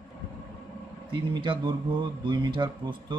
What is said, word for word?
তিন মিটার দৈর্ঘ্য, দুই মিটার প্রস্থ,